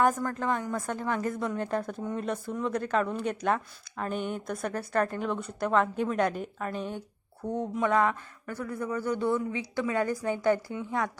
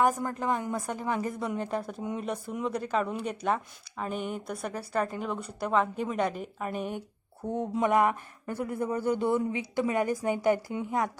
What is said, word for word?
आज म्हटलं वांग मसाले वांगेच बनवूया, त्यासाठी मग मी लसूण वगैरे काढून घेतला आणि तर सगळ्या स्टार्टिंगला बघू शकता वांगे मिळाले आणि खूप मला म्हणजे जवळजवळ दोन वीक तर मिळालेच नाही. तर आय थिंक हे आता